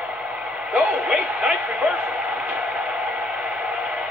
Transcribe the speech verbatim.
Oh, wait, nice reversal.